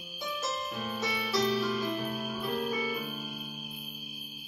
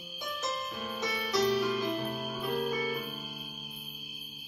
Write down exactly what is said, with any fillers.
(no speech)